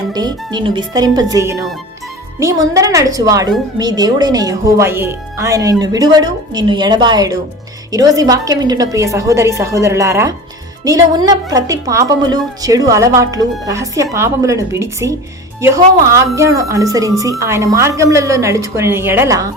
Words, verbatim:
అంటే నిన్ను విస్తరింపజేయును. నీ ముందర నడుచువాడు మీ దేవుడైన యెహోవాయే. ఆయన నిన్ను విడువడు, నిన్ను ఎడబాయడు. ఈరోజు ఈ వాక్యం వింటున్న ప్రియ సహోదరి సహోదరులారా, నీలో ఉన్న ప్రతి పాపములు, చెడు అలవాట్లు, రహస్య పాపములను విడిచి యెహోవా ఆజ్ఞను అనుసరించి ఆయన మార్గములలో నడుచుకొనిన ఎడల